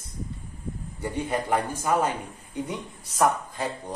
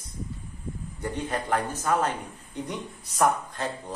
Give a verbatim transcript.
Jadi headline-nya salah ini. Ini sub headline.